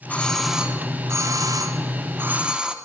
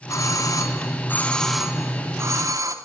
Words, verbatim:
(no speech)